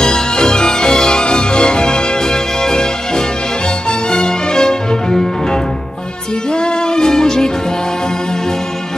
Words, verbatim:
A cigány muzsikál,